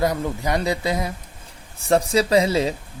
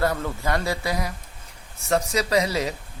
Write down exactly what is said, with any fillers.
हम लोग ध्यान देते हैं। सबसे पहले